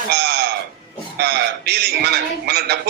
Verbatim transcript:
feeling మన మన డబ్బు